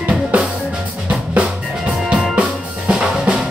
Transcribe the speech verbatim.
(no speech)